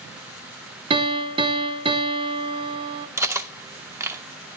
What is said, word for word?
(no speech)